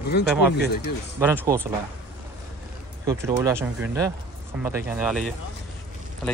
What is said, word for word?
Birinchi qo'limiz aka. Birinchi qo'lsizlar. Ko'pchilik o'ylashi mumkin-da, qimmat ekan haligi.